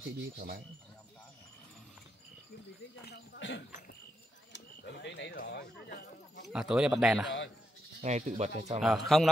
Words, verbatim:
Khi đi thoải mái. À tối nay bật đèn à? Ngay tự bật này cho à, không